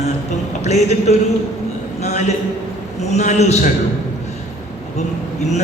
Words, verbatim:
അപ്പം അപ്ലൈ ചെയ്തിട്ടൊരു നാല് മൂന്നാല് ദിവസമായിട്ടുള്ളൂ. അപ്പം ഇന്ന്